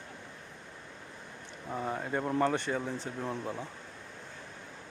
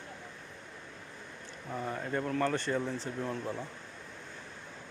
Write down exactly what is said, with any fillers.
এটা আবার মালয়েশিয়া এয়ারলাইন্সের বিমানবালা।